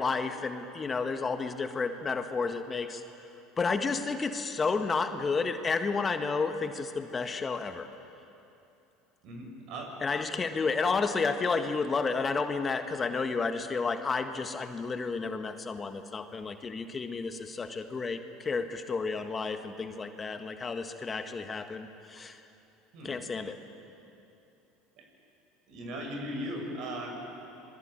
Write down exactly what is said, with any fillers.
life, and you know, there's all these different metaphors it makes. But I just think it's so not good, and everyone I know thinks it's the best show ever. Mm, uh, and I just can't do it. And honestly, I feel like you would love it. And I don't mean that because I know you. I just feel like I just, I've literally never met someone that's not been like, dude, are you kidding me? This is such a great character story on life and things like that, and like how this could actually happen. Hmm. Can't stand it. You know, you do you. Uh,